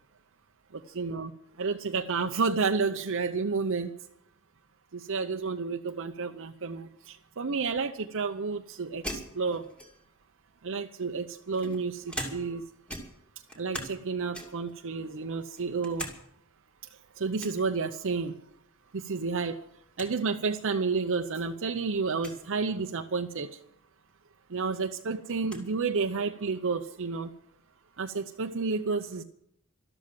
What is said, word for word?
But you know, I don't think I can afford that luxury at the moment. To say I just want to wake up and travel and come back. For me, I like to travel to explore. I like to explore new cities. I like checking out countries, you know, see, oh, so this is what they are saying. This is the hype. Like this is my first time in Lagos, and I'm telling you, I was highly disappointed. And I was expecting the way they hype Lagos, you know, I was expecting Lagos is